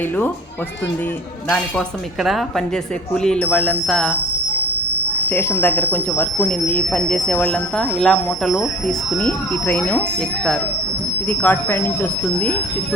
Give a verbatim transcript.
రైలు వస్తుంది. దానికోసం ఇక్కడ పనిచేసే కూలీలు వాళ్ళంతా స్టేషన్ దగ్గర కొంచెం వర్క్ ఉండింది. పనిచేసే వాళ్ళంతా ఇలా మూటలు తీసుకుని ఈ ట్రైను ఎక్కుతారు. ఇది కాట్పాడ్ నుంచి వస్తుంది చిత్తూరు.